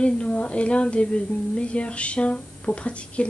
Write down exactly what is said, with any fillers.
Malinois est l'un des meilleurs chiens pour pratiquer